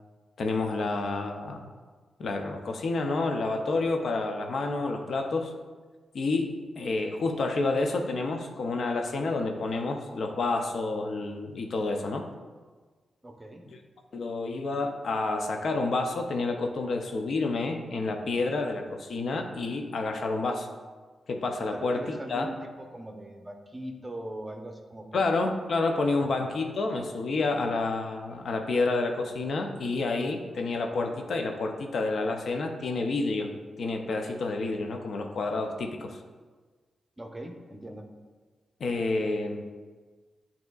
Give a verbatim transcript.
Tenemos la, la cocina, ¿no? El lavatorio para las manos, los platos. Y eh, justo arriba de eso tenemos como una alacena donde ponemos los vasos y todo eso, ¿no? Ok. Cuando iba a sacar un vaso, tenía la costumbre de subirme en la piedra de la cocina y agarrar un vaso. ¿Qué pasa? La ¿Tienes algún puertita. tipo como de banquito o algo así como para... Claro, claro, ponía un banquito, me subía a la, a la piedra de la cocina y ahí tenía la puertita y la puertita de la alacena tiene vidrio, tiene pedacitos de vidrio, ¿no? Como los cuadrados típicos. Ok, entiendo. Eh,